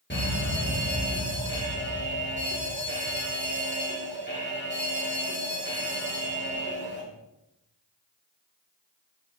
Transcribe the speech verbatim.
(no speech)